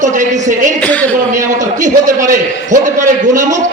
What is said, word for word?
যাইতেছে, এর চেয়ে বড় নিয়ামত কি হতে পারে? হতে পারে গুনাহমুক্ত